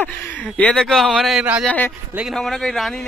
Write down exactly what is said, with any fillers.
ये देखो हमारा राजा है, लेकिन हमारा कोई रानी नहीं।